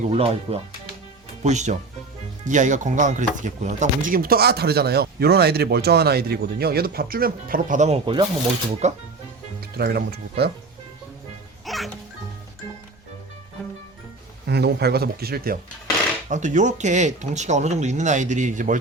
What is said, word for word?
올라가 있고요. 보이시죠? 이 아이가 건강한 크레스트겠고요. 딱 움직임부터 아 다르잖아요. 이런 아이들이 멀쩡한 아이들이거든요. 얘도 밥 주면 바로 받아 먹을걸요? 한번 머리 줘볼까? 귀뚜라미를 한번 줘볼까요? 음, 너무 밝아서 먹기 싫대요. 아무튼 이렇게 덩치가 어느 정도 있는 아이들이 이제 멀